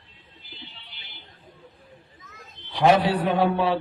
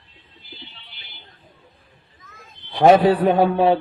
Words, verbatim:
Hafez Mohammad